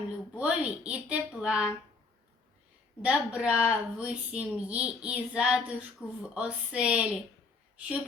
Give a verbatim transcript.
любові і тепла, добра в сім'ї і затишку в оселі, щоб